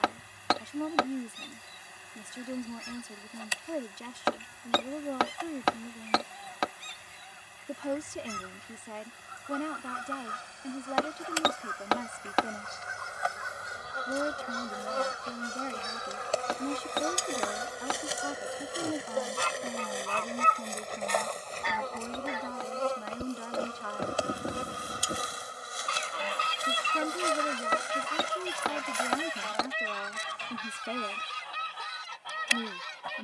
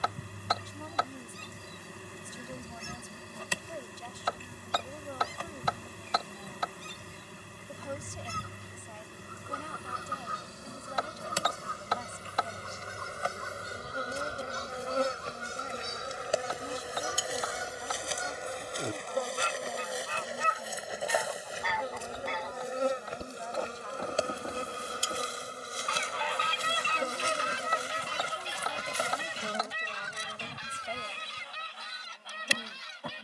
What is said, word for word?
Catch him on abusing. Mister Dinsmore answered with an imperative gesture, and the little girl hurried from the room. The post to England, he said, went out that day, and his letter to the newspaper must be finished. Laura turned away, feeling very happy, and as she closed the door, Elsie's pocket quickly went on, and a loving tender tremor, and a poor little daughter, my own darling child. His hungry little watch was actually tied to the arm for him after all, and he's failed. Me,